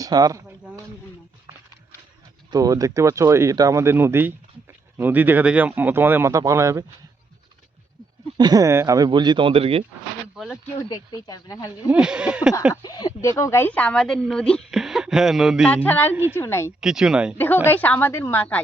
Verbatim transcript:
আর তো দেখতে পাচ্ছ এটা আমাদের নদী, নদী দেখে দেখে তোমাদের মাথা পাগলা যাবে। আমি বলছি তোমাদেরকে, বলো কেউ দেখতেই চাইবে না, খালি দেখো গাইস আমাদের নদী, হ্যাঁ নদী, তাছাড়া আর কিছু নাই, কিছু নাই। দেখো গাইস আমাদের মাকাই